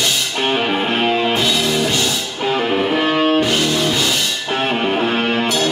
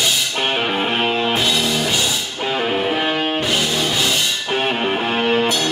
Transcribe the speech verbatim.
(no speech)